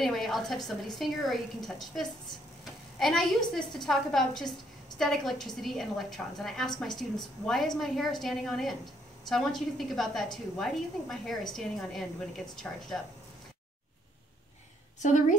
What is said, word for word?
Anyway, I'll touch somebody's finger, or you can touch fists. And I use this to talk about just static electricity and electrons. And I ask my students, why is my hair standing on end? So I want you to think about that too. Why do you think my hair is standing on end when it gets charged up? So the reason